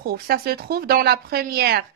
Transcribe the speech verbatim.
trouve, ça se trouve dans la première